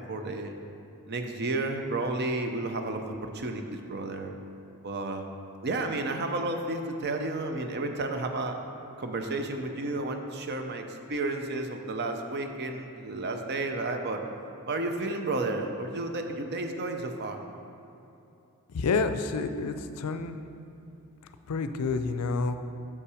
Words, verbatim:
for the next year. Probably we'll have a lot of opportunities, brother. But yeah, I mean, I have a lot of things to tell you. I mean, every time I have a conversation with you, I want to share my experiences of the last weekend, the last day, right? But how are you feeling, brother? How's your day, your day is going so far? Yes, it, it's turned pretty good, you know.